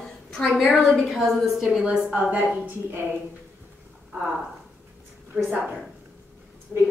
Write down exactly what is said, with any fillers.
primarily because of the stimulus of that E T A uh, receptor.